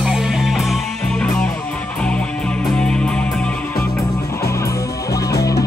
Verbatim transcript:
(no speech)